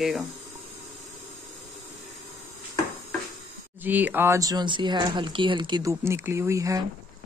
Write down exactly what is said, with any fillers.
जी आज जो सी है हल्की हल्की धूप निकली हुई है।